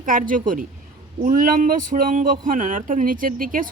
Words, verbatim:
কার্যকরী। উল্লম্ব সুড়ঙ্গ খনন অর্থাৎ নিচের দিকে